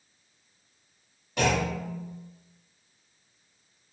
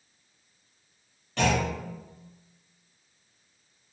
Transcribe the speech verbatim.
(no speech)